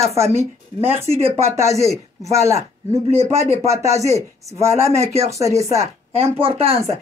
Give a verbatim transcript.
la famille. Merci de partager. Voilà. N'oubliez pas de partager. Voilà mes cœurs, c'est de ça. Importance.